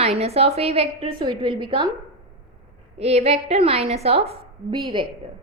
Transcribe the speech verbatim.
minus of a vector, so it will become a vector minus of b vector.